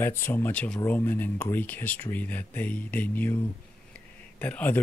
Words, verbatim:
That's so much of Roman and Greek history that they, they knew that other